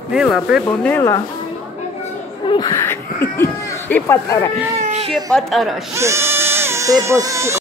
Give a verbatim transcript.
Nela, bebo, nela. Și patara, și patara, și bebo.